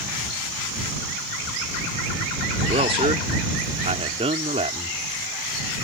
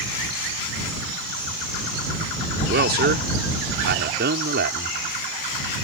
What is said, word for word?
Well, sir, I have done the Latin.